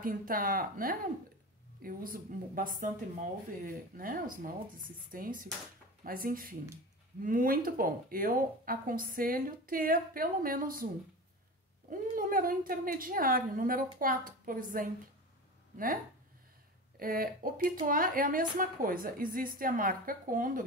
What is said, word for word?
pintar, né? Eu uso bastante molde, né? Os moldes, stencil, mas enfim, muito bom. Eu aconselho ter pelo menos um. Um número intermediário, número quatro, por exemplo, né? É, o Pitois é a mesma coisa. Existe a marca Condor,